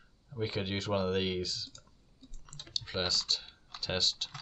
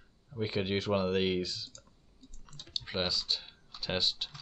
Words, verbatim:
we could use one of these. Just test